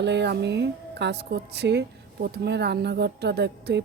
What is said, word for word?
তাহলে আমি কাজ করছি। প্রথমে রান্নাঘরটা দেখতেই